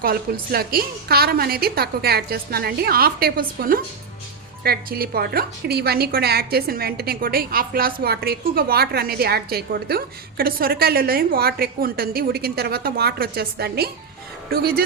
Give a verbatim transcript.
Call పులుసులోకి కారం అనేది తక్కువగా యాడ్ చేస్తున్నానండి. Half table spoon red chilli powder. ఇది ఇవన్నీ కూడా యాడ్ చేసిన వెంటనే కూడా హాఫ్ గ్లాస్ వాటర్, ఎక్కువగా వాటర్ అనేది యాడ్ చేయకూడదు. ఇక్కడ సొరకాయలలో వాటర్ ఎక్కువ ఉంటుంది, ఉడికిన తర్వాత వాటర్ వచ్చేస్తుందండి. Two whistles